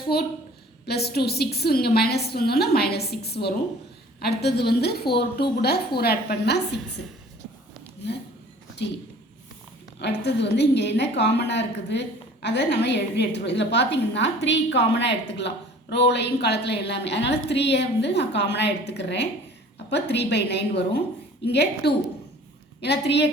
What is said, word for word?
Four plus two six இங்கே minus வந்தோன்னா minus six வரும். அடுத்தது வந்து ஃபோர் டூ கூட ஃபோர் ஆட் பண்ணால் சிக்ஸு டி. அடுத்தது வந்து இங்கே என்ன காமனாக இருக்குது அதை நம்ம எழுதி எடுத்துக்கிறோம். இதில் பார்த்தீங்கன்னா த்ரீ காமனாக எடுத்துக்கலாம், ரோலையும் களத்தில் எல்லாமே. அதனால் த்ரீயை வந்து நான் காமனாக எடுத்துக்கிறேன். அப்போ த்ரீ பை நைன் வரும். இங்கே டூ, ஏன்னா த்ரீயை